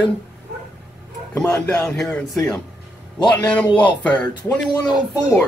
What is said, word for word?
Come on down here and see them. Lawton Animal Welfare, twenty-one oh four.